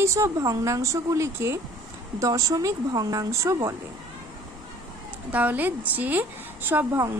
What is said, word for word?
এই সব ভগ্নাংশগুলিকে দশমিক ভগ্নাংশ বলে। তাহলে যে সব ভগ্নাংশ